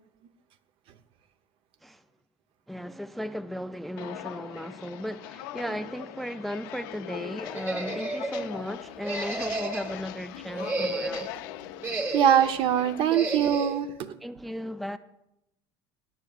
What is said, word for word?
Yes, it's like a building emotional muscle. But yeah, I think we're done for today. Um, thank you so much, and I hope we'll have another chance tomorrow. Yeah, sure. Thank you. Thank you. Bye.